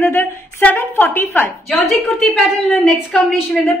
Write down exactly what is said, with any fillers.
seven forty-five. Georgette kurti pattern next combination